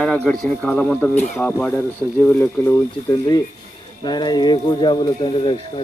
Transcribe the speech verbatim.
ఆయన గడిచిన కాలం అంతా మీరు కాపాడారు, సజీవ లెక్కలు ఉంచి తండ్రి. నాయన వేకువ జాబులు తండ్రి రక్షణ